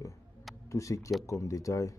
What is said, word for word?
to secure comme détail